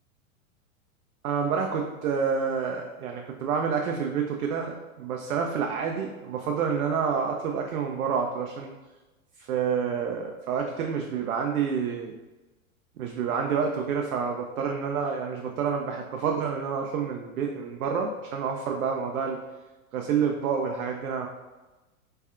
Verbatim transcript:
أنا امبارح كنت آه، يعني كنت بعمل أكل في البيت وكده، بس أنا في العادي بفضل إن أنا أطلب أكل من بره على طول، عشان في في أوقات كتير مش بيبقى عندي مش بيبقى عندي وقت وكده، فبضطر إن أنا يعني مش بضطر، أنا بحب بفضل إن أنا أطلب من البيت من بره عشان أوفر بقى موضوع غسيل الأطباق والحاجات دي. أنا